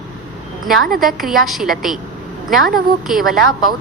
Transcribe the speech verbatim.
ಜ್ಞಾನದ ಕ್ರಿಯಾಶೀಲತೆ. ಜ್ಞಾನವು ಕೇವಲ